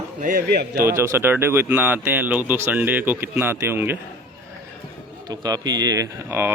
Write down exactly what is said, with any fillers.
नहीं अभी अब तो जब सैटरडे को इतना आते हैं लोग तो संडे को कितना आते होंगे। तो काफ़ी ये